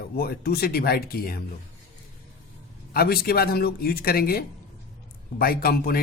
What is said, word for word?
वो टू से डिवाइड किए हम लोग। अब इसके बाद हम लोग यूज करेंगे बाई कंपोनेंट